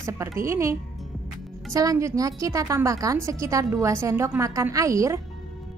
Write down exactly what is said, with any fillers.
seperti ini. Selanjutnya kita tambahkan sekitar dua sendok makan air.